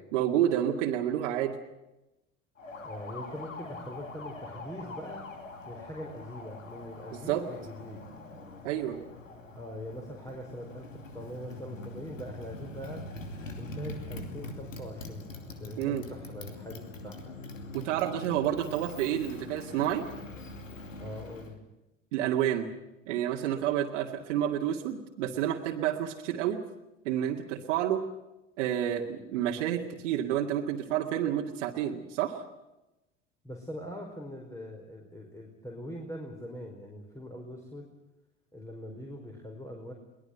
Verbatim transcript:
موجودة، ممكن نعملوها عادي. يعني انت ممكن حضرتك تعمل تحديث بقى للحاجه القديمه ما يبقاش فيه بالظبط. جديد. أيوه. اه يعني مثلا حاجه سنه ألف وتسعمية وخمسة وسبعين، لا احنا عايزين بقى انتاج ألفين وخمسة وعشرين الانتاج امم بتاعها بقى الحديث بتاعها. وتعرف ده هو برضه اتطور في إيه الذكاء الصناعي؟ اه قول. الألوان. يعني مثلا في أبيض في- فيلم أبيض وأسود، بس ده محتاج بقى فلوس كتير قوي، إن أنت بترفع له آه، مشاهد كتير، اللي هو أنت ممكن ترفع له فيلم لمدة ساعتين، صح؟ بس انا اعرف ان ال- ال- ال- التلوين ده من زمان، يعني الفيلم الابيض والاسود لما بيجوا بيخلوه الوان